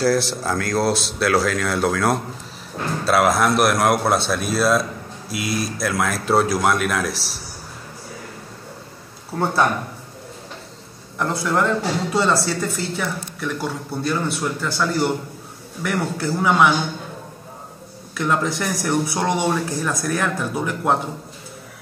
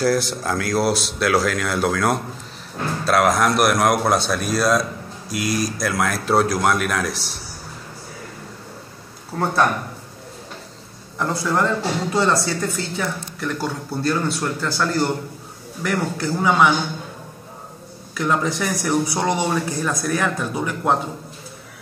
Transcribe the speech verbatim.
Amigos de los genios del dominó, trabajando de nuevo con la salida y el maestro Yumán Linares. ¿Cómo están? Al observar el conjunto de las siete fichas que le correspondieron en suerte al salidor, vemos que es una mano que la presencia de un solo doble, que es la serie alta, el doble cuatro,